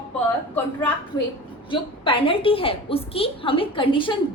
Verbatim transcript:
पर कॉन्ट्रैक्ट में जो पेनल्टी है उसकी हमें कंडीशन